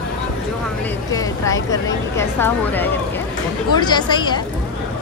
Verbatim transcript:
जो हम लेके ट्राई कर रहे हैं कि कैसा हो रहा है करके। गुड़ जैसा ही है